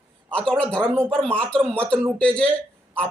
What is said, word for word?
આ તો આપણા ધર્મ ઉપર માત્ર મત લૂંટે છે.